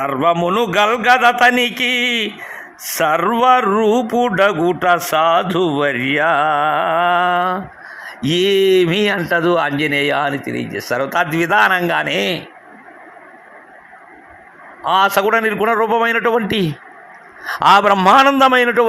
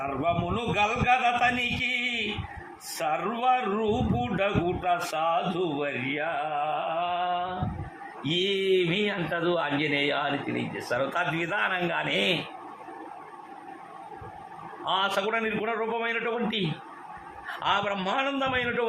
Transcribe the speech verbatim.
సర్వమును గల్గదతనికి సర్వరూపుడగుట సాధువర్యా. ఏమీ అంటదు ఆంజనేయ అని తెలియజేస్తారు. తద్విధానంగానే ఆ సగుణ నిర్గుణ రూపమైనటువంటి ఆ బ్రహ్మానందమైనటువంటి